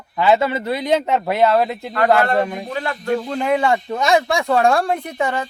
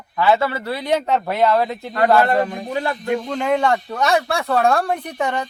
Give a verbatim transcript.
હા તો મને જોઈ લે તાર ભાઈ આવે એટલે ચેટલી વાર છે મને જીબુ નહીં લાગતું આ પાસ વળવા મળશે તરત